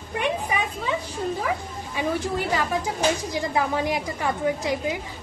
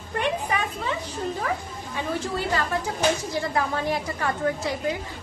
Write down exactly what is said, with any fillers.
Prince as well সুন্দর। and ওই যে ওই ব্যাপারটা পড়েছে যেটা দামানে একটা কাটওয়ার্ক টাইপের